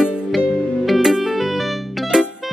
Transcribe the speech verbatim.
(no speech)